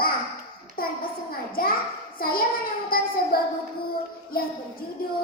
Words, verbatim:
Tanpa sengaja, saya menemukan sebuah buku yang berjudul